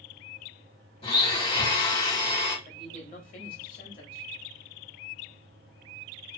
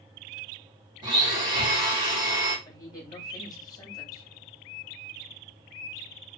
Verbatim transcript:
But he did not finish his sentence.